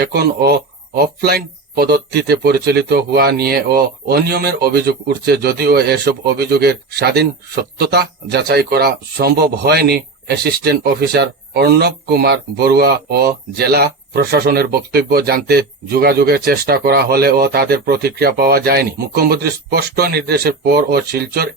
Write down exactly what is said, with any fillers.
এখন ও অফলাইন পদ্ধতিতে পরিচালিত হওয়া নিয়ে ও অনিয়মের অভিযোগ উঠছে। যদিও এসব অভিযোগের স্বাধীন সত্যতা যাচাই করা সম্ভব হয়নি, অ্যাসিস্ট্যান্ট অফিসার অর্ণব কুমার বড়ুয়া ও জেলা প্রশাসনের বক্তব্য জানতে যোগাযোগের চেষ্টা করা হলেও তাদের প্রতিক্রিয়া পাওয়া যায়নি। মুখ্যমন্ত্রীর স্পষ্ট নির্দেশের পর ও শিলচর